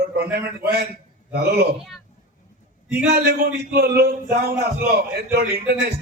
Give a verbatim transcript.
tournament गोंयान जालोलो तिंगा lagoon इतलो लोक जावन आसलो इंटरनॅशनल